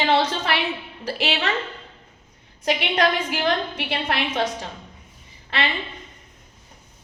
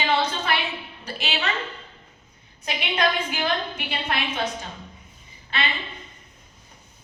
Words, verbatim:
can also find the A one, second term is given, we can find first term, and